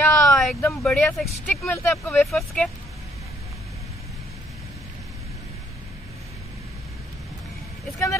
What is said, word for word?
एकदम बढ़िया से स्टिक मिलते हैं आपको वेफर्स के। इसके अंदर